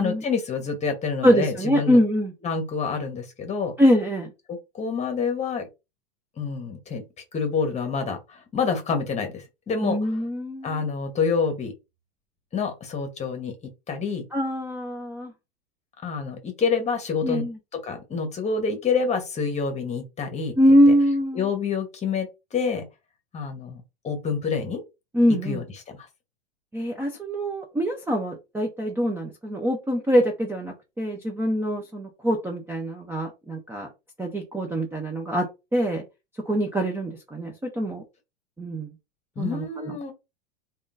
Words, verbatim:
あの、テニスはずっとやってるので、そうですよね。自分のうんうん。ランクはあるんですけど、ええええ。そこまでは、うん、てピックルボールのはまだまだ深めてないです。でうーも、あん。の、土曜日の早朝に行ったりああ。あの、行ければ仕事ええ。とかの都合で行ければ水曜日に行ったりっうーて言って、ん。曜日を決めて、あの、オープンプレイにうんうん。行くようにしてます。ええ、あ、その、皆さんは大体どうなんですか？そのオープンプレイだけではなくて、自分のそのコートみたいなのが、なんかスタディーコートみたいなのがあって、そこに行かれるんですかね？それとも、うん、うどうなのかな？ーん。